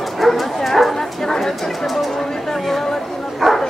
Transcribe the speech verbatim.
Masya Allah, kira-kira kita bawa kita bola lagi.